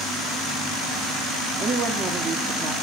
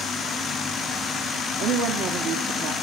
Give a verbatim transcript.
Everyone never reads the